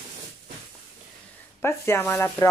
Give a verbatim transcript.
Passiamo alla prossima.